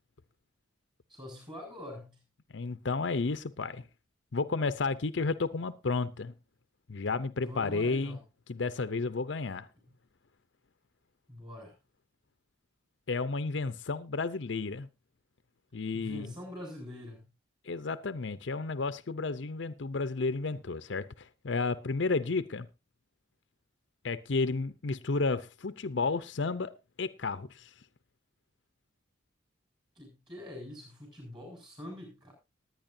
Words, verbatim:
Só se for agora. Então é isso, pai. Vou começar aqui que eu já tô com uma pronta. Já me Vamos lá preparei então. que dessa vez eu vou ganhar. Bora. É uma invenção brasileira. E Invenção brasileira. exatamente, é um negócio que o Brasil inventou, o brasileiro inventou, certo? É, A primeira dica é que ele mistura futebol, samba e carros. Que que é isso? Futebol, samba e ca-